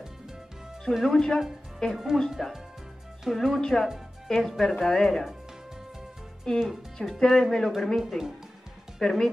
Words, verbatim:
Su lucha es justa, su lucha es verdadera. Y si ustedes me lo permiten, permiten